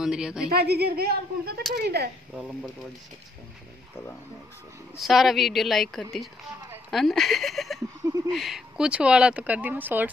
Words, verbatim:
सारा video like कर दीजिए, है ना। कुछ वाला तो कर दी मैं शॉर्ट